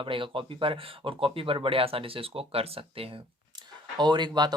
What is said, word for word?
पड़ेगा कॉपी पर, और कॉपी पर बड़े आसानी से इसको कर सकते हैं। और एक बात